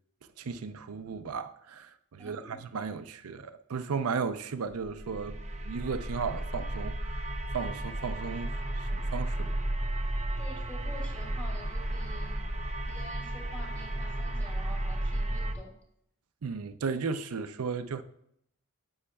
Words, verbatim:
进行徒步吧，我觉得还是蛮有趣的。不是说蛮有趣吧，就是说一个挺好的放松、放松、放松方式。对，徒步挺好的，就可以一边说话边看风景，然后还可以运动。嗯，对，就是说就